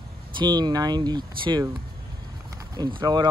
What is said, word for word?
nineteen ninety-two in Philadelphia.